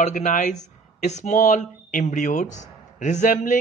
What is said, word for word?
organize small embryos resembling